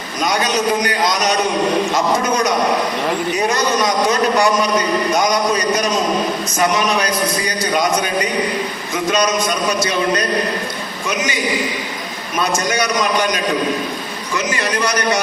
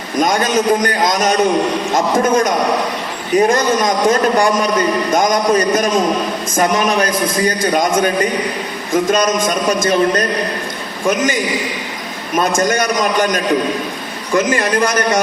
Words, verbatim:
నాగళ్ళు దున్ని ఆనాడు అప్పుడు కూడా ఈరోజు నా తోటి బామ్మర్ది దాదాపు ఇద్దరము సమాన వయసు సిహెచ్ రాజురెడ్డి రుద్రారం సర్పంచ్గా ఉండే కొన్ని మా చెల్లెగారు మాట్లాడినట్టు కొన్ని అనివార్య